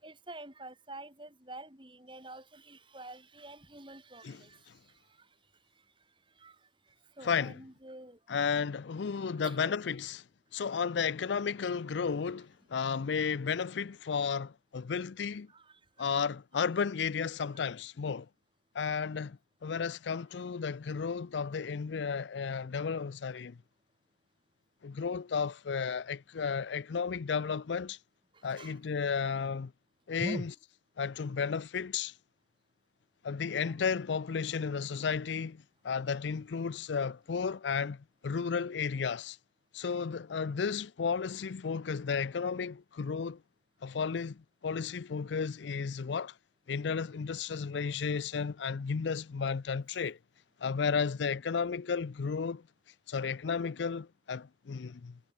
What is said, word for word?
It emphasizes well-being and also the equality and human progress. So, Fine. and uh, And who the benefits? So, on the economical growth, uh, may benefit for wealthy or urban areas sometimes more. And whereas come to the growth of the env- uh, uh, develop, sorry, growth of uh, ec- uh, economic development, uh, it uh, aims uh, to benefit uh, the entire population in the society, uh, that includes uh, poor and rural areas. So the, uh, this policy focus, the economic growth of policy, policy focus is what? Indu- industrialization and investment and trade. Uh, whereas the economical growth, sorry, economical uh, mm,